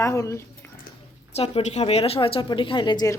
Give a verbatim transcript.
রাহুল চটপটি খাবে, এরা সবাই চটপটি খাইলে যে